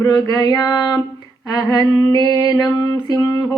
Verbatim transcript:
मृगयाम् अहन्नेनं सिंहो